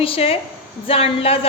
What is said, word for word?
विषय जाणला